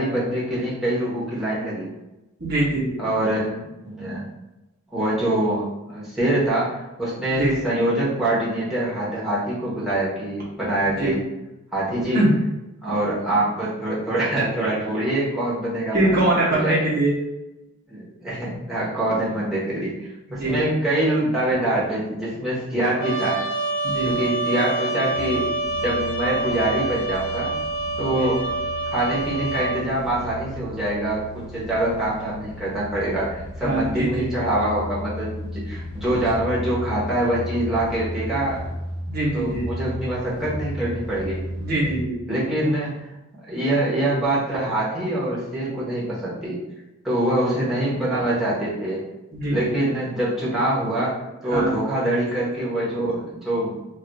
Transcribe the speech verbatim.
बदले के लिए कई लोगों की लाइन लगी। जी जी और अ, वो जो शेर था उसने जी संयोजक कोऑर्डिनेटर हाथ, हाथी को बुलाया कि बनाया कि जी हाथी जी, और आप थोड़ा थोड़ा थोड़ा ढूंढिए कौन बनेगा कि कौन है बनने के लिए। कौन है बनने के लिए। जी उसमें कई दावेदार थे जिसमें सियार भी था। जी क्योंकि सियार सोचा कि जब मैं पुजारी बन जाऊंगा जी तो खाने पीने का इंतजाम आसानी से हो जाएगा, कुछ ज्यादा ताम झाम नहीं करना पड़ेगा। सब हाँ मंदिर जी में ही जी चढ़ावा होगा, मतलब ज- जो जानवर जो खाता है वह चीज ला के देगा, जी जी तो जी मुझे उतनी मशक्कत नहीं करनी पड़ेगी। जी जी जी लेकिन यह यह बात हाथी और शेर को नहीं पसंद थी, तो वह उसे नहीं बनाना चाहते थे। जी लेकिन जब चुनाव हुआ तो हाँ धोखाधड़ी करके वह जो जो